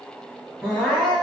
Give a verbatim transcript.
(no speech)